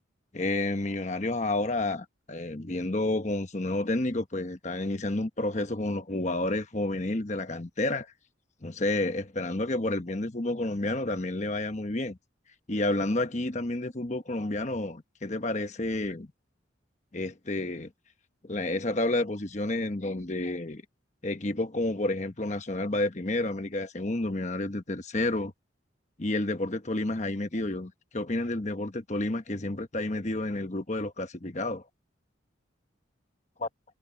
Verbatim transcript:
Eh, Millonarios ahora, eh, viendo con su nuevo técnico, pues están iniciando un proceso con los jugadores juveniles de la cantera. Entonces, esperando que por el bien del fútbol colombiano también le vaya muy bien. Y hablando aquí también de fútbol colombiano, ¿qué te parece este, la- esa tabla de posiciones en donde equipos como por ejemplo Nacional va de primero, América de segundo, Millonarios de tercero y el Deportes Tolima es ahí metido? Yo, ¿qué opinas del Deportes Tolima que siempre está ahí metido en el grupo de los clasificados?